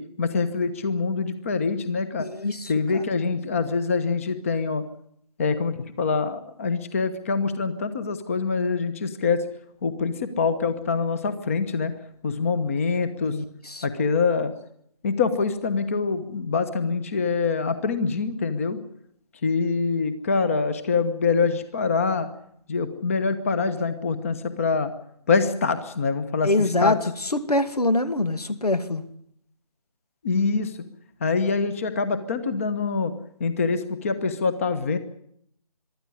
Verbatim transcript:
Mas refletir um mundo diferente, né, cara? Isso, Sem ver que a cara. gente, às vezes a gente tem, ó, é, como é que a gente fala? A gente quer ficar mostrando tantas as coisas, mas a gente esquece o principal, que é o que tá na nossa frente, né? Os momentos, Isso. aquela. Então, foi isso também que eu basicamente é, aprendi, entendeu? Que, cara, acho que é melhor a gente parar, de, melhor parar de dar importância para status, né? Vamos falar assim, Exato. status. Supérfluo, né, mano? É supérfluo. Isso. Aí a gente acaba tanto dando interesse porque a pessoa tá vendo.